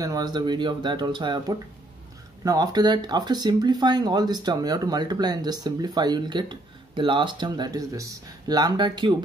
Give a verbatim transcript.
can watch the video of that also I have put. Now after that, after simplifying all this term, you have to multiply and just simplify. You will get the last term, that is this lambda cube